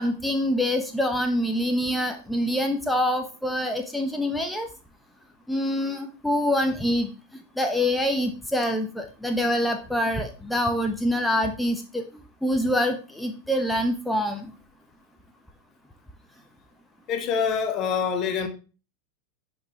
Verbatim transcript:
something based on millennia, millions of uh, extension images. Mm, who won it? The A I itself, the developer, the original artist whose work it learned from. It's a uh, like an